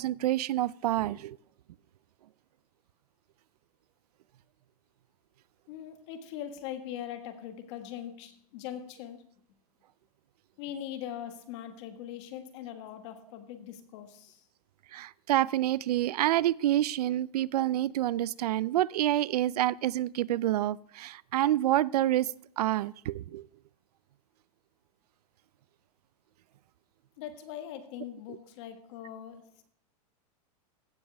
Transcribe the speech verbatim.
concentration of power. Mm, it feels like we are at a critical junct- juncture. We need uh, smart regulations and a lot of public discourse. Definitely, and education, people need to understand what A I is and isn't capable of, and what the risks are. That's why I think books like uh,